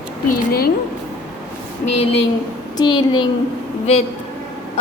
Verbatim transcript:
peeling, mailing, dealing with